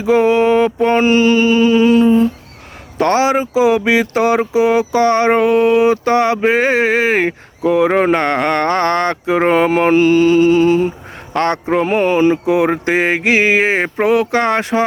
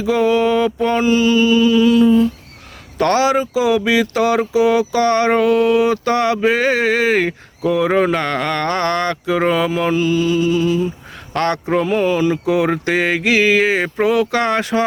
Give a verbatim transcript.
গোপন তর্ক বিতর্ক করো তবে করোনা আক্রমণ আক্রমণ করতে গিয়ে প্রকাশ